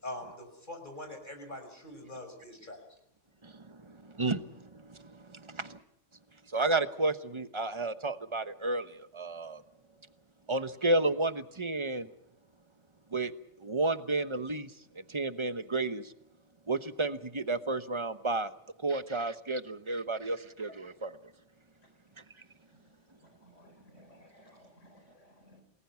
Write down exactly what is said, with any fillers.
Um, the fun, the one that everybody truly loves is Travis. Mm. So I got a question. We I uh, talked about it earlier. Uh, on a scale of one to ten, with one being the least and ten being the greatest, what you think we could get that first round by according to our schedule and everybody else's schedule in front of us?